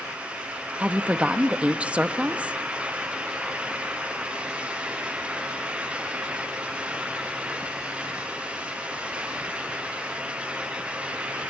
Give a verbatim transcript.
Have you forgotten the age surplus?